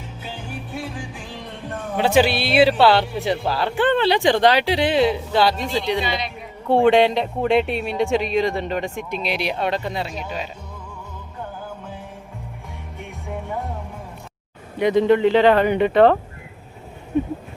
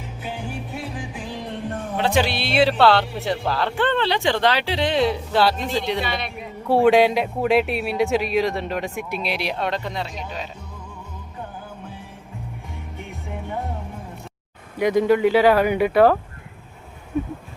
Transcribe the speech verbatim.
ഇവിടെ ചെറിയൊരു park, park നല്ല ചെറുതായിട്ടൊരു ഗാർഡൻ സെറ്റ് ചെയ്തിട്ടുണ്ട്. കൂടേന്റെ കൂടെ ടീമിന്റെ ചെറിയൊരു ഇതുണ്ട് ഇവിടെ, സിറ്റിംഗ് ഏരിയ. അവിടെ ഒക്കെ ഒന്ന് ഇറങ്ങിയിട്ട് വരാം. ഇതിൻ്റെ ഉള്ളിൽ ഒരാളുണ്ട് കേട്ടോ.